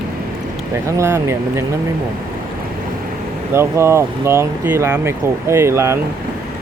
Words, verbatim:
แต่ข้างล่างเนี่ยมันยังนั่นไม่หมดแล้วก็น้องที่ร้านไมโครเอ้ยร้าน